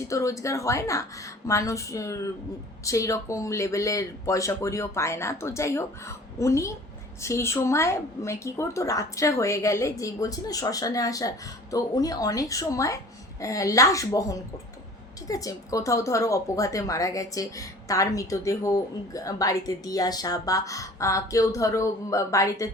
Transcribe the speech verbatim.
তো রোজগার হয় না, মানুষ সেই রকম লেভেলের পয়সা করিও পায় না। তো যাই হোক, উনি সেই সময় কী করতো, রাত্রে হয়ে গেলে, যেই বলছি না শ্মশানে আসার, তো উনি অনেক সময় লাশ বহন করতো, ঠিক আছে। কোথাও ধরো অপঘাতে মারা গেছে, তার মৃতদেহ বাড়িতে দিয়ে আসা, বা কেউ ধরো বাড়িতে